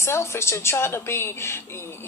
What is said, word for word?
selfish and try to be